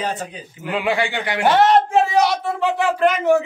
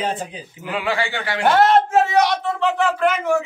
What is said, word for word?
नखाइकर काम है तेरी अतुल बता प्रैंक हो